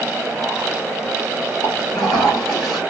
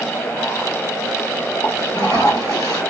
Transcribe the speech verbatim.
(no speech)